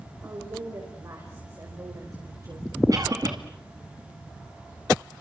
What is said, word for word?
A later flask, a later temptation.